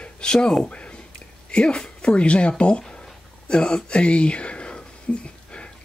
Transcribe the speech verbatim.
So, if, for example, uh, a